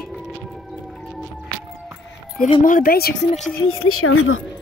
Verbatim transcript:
Kdyby mohli být, že jsem je před chvílí slyšel, nebo